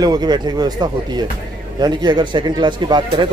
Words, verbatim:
लोगों के बैठने की व्यवस्था होती है। यानी कि अगर सेकंड क्लास की बात करें तो